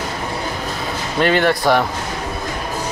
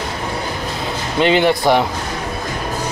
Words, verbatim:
Maybe next time.